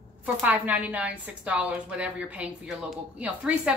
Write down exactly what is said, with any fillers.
for five ninety-nine, six dollars, whatever you're paying for your local, you know, three seventy-nine